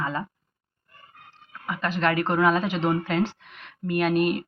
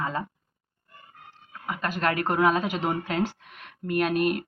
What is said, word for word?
आला. आकाश गाडी करून आला, त्याचे दोन फ्रेंड्स, मी आणि